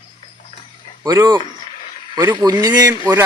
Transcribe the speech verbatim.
ഒരു ഒരു കുഞ്ഞിനെയും ഒരു